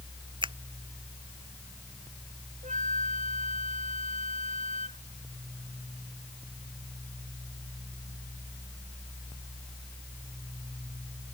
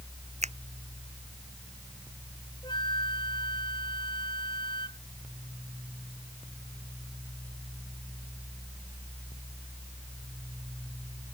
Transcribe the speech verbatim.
(no speech)